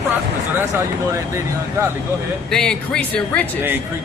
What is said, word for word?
prosperous, so that's how you know that they ungodly. Go ahead. They increase in riches. They increase.